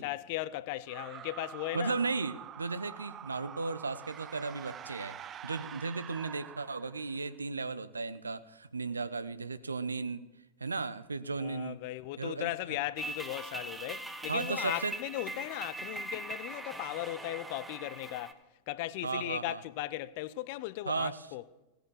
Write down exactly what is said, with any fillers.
Sasuke और काकाशी, हाँ उनके पास वो है ना, मतलब नहीं तो जैसे कि नारुतो और सास्के तो तरह में बच्चे हैं, जो जैसे तुमने देखा होगा कि ये तीन लेवल होता है इनका निंजा का भी, जैसे चोनिन है ना, फिर चोनिन भाई वो तो उतना सब याद है क्योंकि बहुत साल हो गए, लेकिन वो आँख में जो होता है ना, आँख में उनके अंदर नहीं होता पावर होता है वो कॉपी करने का, काकाशी इसीलिए एक आँख छुपा के रखता है, उसको क्या बोलते हैं वो आँख को,